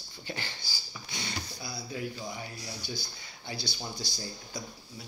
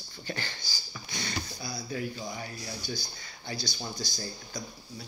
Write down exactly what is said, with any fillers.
Okay, so, uh, there you go. I uh, just I just wanted to say the